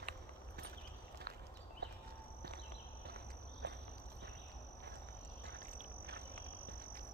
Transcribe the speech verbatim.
(no speech)